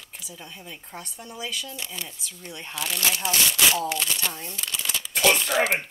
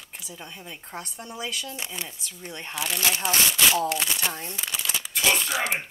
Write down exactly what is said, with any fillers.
because I don't have any cross ventilation, and it's really hot in my house all the time.